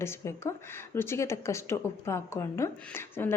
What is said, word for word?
ಬೇಕು. ರುಚಿಗೆ ತಕ್ಕಷ್ಟು ಉಪ್ಪು ಹಾಕ್ಕೊಂಡು ಒಂದು